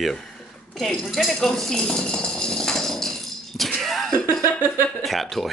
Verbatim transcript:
You. Okay, we're gonna go see cat toy.